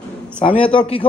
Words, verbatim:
সামিয়া তোর কি